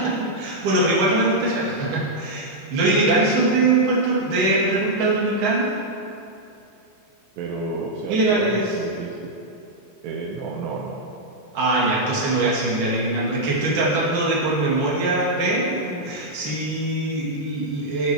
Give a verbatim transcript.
Bueno, pero igual me gusta eso. ¿Lo ideal son de Puerto de República Dominicana? Pero. O sea, ¿ilegales? Eh, no, no, no. Ah, ya, entonces no voy a decir ilegal. Es que estoy tratando de por memoria de si